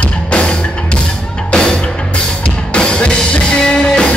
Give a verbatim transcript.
They